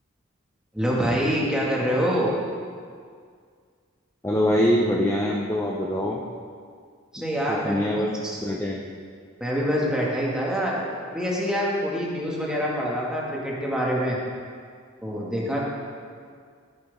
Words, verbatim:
Hello भाई, क्या कर रहे हो? हेलो भाई, बढ़िया है हम तो। आप बताओ। नहीं यार, कुछ मैं नहीं भी है, बस बस बैठे हैं। मैं भी बस बैठा ही था यार। अभी ऐसे ही यार थोड़ी न्यूज़ वगैरह पढ़ रहा था क्रिकेट के बारे में। तो देखा